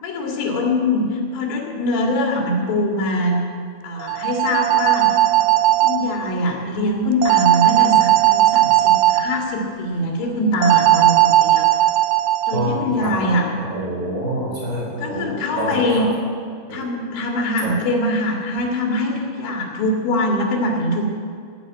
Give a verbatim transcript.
ไม่รู้สิอ้นเพราะด้วยเนื้อเรื่องอ่ะมันปูมาเอ่อให้ทราบว่าคุณยายอ่ะเลี้ยงคุณตามาตั้งแต่สามอายุสามสิบห้าสิบปีนะที่คุณตานอนอยู่บนเตียงโดยที่คุณยายอ่ะโอ้ใช่ก็คือเข้าไปตอนทำทำอาหารเตรียมอาหารให้ทำให้ทุกอย่างทุกวันแล้วเป็นแบบนี้ทุก